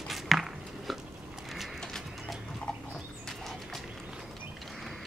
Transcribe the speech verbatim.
(no speech)